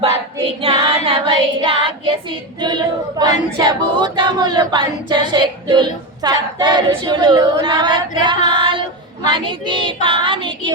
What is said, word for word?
భక్తి జ్ఞాన వైరాగ్య సిద్ధులు పంచభూతములు పంచశక్తులు సప్త ఋషులు నవగ్రహాలు మణిదీపానికి